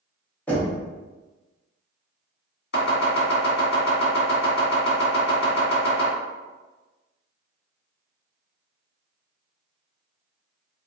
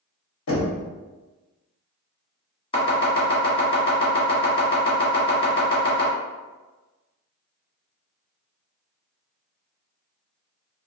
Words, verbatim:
(no speech)